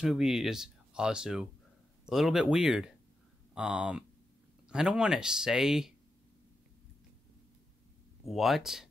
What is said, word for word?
movie is also a little bit weird. Um, I don't want to say what